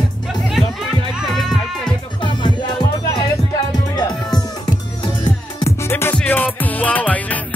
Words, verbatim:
Let me see your poo whining.